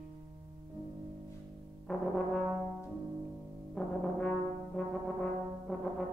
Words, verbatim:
(no speech)